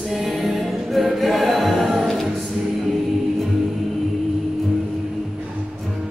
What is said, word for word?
in the galaxy.